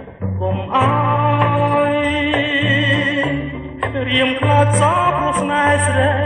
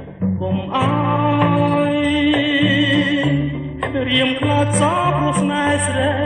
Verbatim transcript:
cùng ai riêng khát gió lúc này sẽ